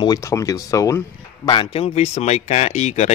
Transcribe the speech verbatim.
môi thông chữ số bàn chứng vi sơ mây ca y